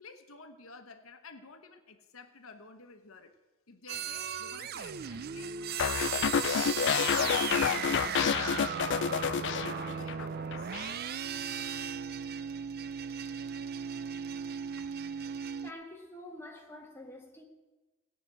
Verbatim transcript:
Please don't hear that kind of, and don't even accept it or don't even hear it. If they say they're going to Thank you so much for suggesting